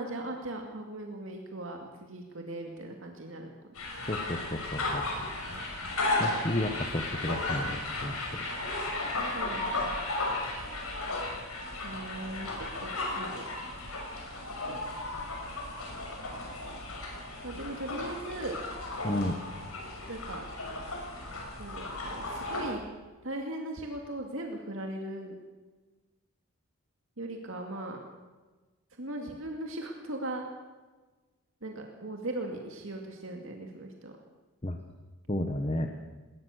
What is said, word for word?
じゃあ、じゃあ、ごめんごめん、行くわ、次行くね、みたいな感じになる。そうそうそうそう。次は誘ってくださいね。でもとりあえず、うん、なんか、すごい大変な仕事を全部振られるよりかは、まあ、その自分の仕事がなんかもうゼロにしようとしてるんだよね、その人は。まあ、そうだね。